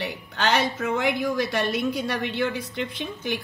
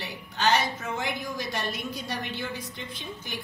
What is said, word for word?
I'll provide you with a link in the video description. Click